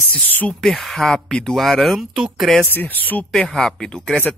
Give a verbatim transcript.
super rápido. O aranto cresce super rápido. Cresce